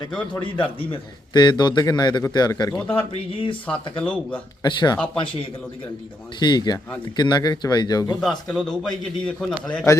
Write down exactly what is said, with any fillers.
ਕਿਉਂਕਿ ਥੋੜੀ ਜਿਹੀ ਡਰਦੀ ਮੇਰੇ ਤੋਂ। ਤੇ ਦੁੱਧ ਕਿੰਨਾ ਇਹਦੇ ਕੋ ਤਿਆਰ ਕਰਕੇ? ਦੁੱਧ ਹਰਪ੍ਰੀਤ ਜੀ ਸੱਤ ਕਿਲੋ ਹੋਊਗਾ। ਅੱਛਾ, ਆਪਾਂ ਛੇ ਕਿਲੋ ਦੀ ਗਾਰੰਟੀ ਦਵਾਂਗੇ। ਠੀਕ ਹੈ। ਕਿੰਨਾ ਕੁ ਚਵਾਈ ਜਾਊਗੀ? ਉਹ ਦਸ ਕਿਲੋ ਦਊ ਭਾਈ, ਜਿੱਡੀ ਵੇਖੋ ਨਸਲ ਹੈ।